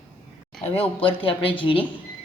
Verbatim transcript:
હવે ઉપરથી આપણે ઝીણી